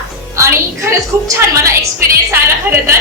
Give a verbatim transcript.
आणि खरंच खूप छान मला एक्सपिरियन्स आला खरं तर.